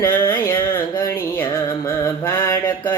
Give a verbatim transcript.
નાયા ગણિયામાં ભાડ